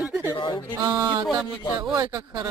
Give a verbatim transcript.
А, там у тебя... Ой, как хорошо.